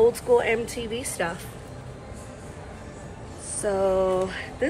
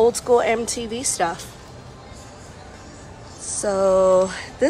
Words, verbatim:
Old school M T V stuff. So this